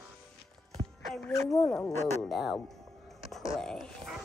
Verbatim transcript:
I really want to load out play.